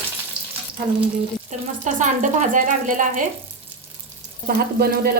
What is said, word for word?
हलवून घेऊ दे. तर मस्त असं अंड भाजायला लागलेलं आहे. भात बनवलेला